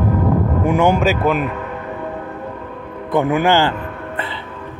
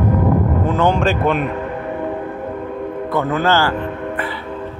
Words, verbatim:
un hombre con, con una